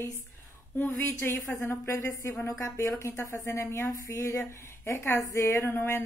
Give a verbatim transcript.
Um vídeo aí fazendo progressiva no cabelo, quem tá fazendo é minha filha, é caseiro, não é